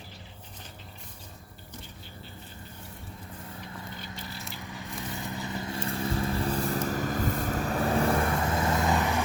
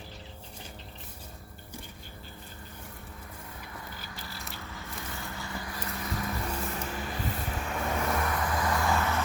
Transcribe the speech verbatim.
(no speech)